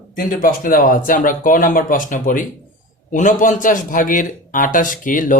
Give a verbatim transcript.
তিনটি প্রশ্ন দেওয়া আছে। আমরা ক নাম্বার প্রশ্ন পড়ি। ঊনপঞ্চাশ ভাগের আটাশ কে